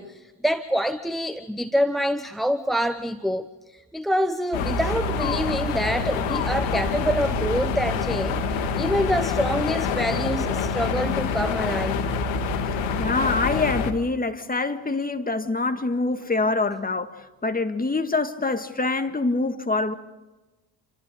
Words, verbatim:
that quietly determines how far we go. Because uh, without believing that we are capable of growth and change, even the strongest values struggle to come alive. Yeah, I agree. Like self belief does not remove fear or doubt, but it gives us the strength to move forward.